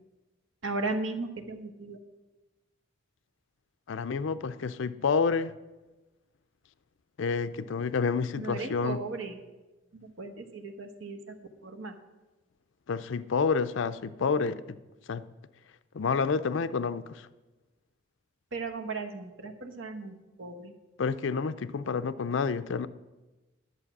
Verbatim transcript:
Ahora mismo, ¿qué te motiva? Ahora mismo, pues que soy pobre, eh, que tengo que cambiar mi No eres situación, pobre, no puedes decir eso así, de esa forma. pero soy pobre, o sea, soy pobre. eh, O sea, estamos hablando de temas económicos. Pero a comparación de otras personas no eres pobre. Pero es que yo no me estoy comparando con nadie. Estoy habla-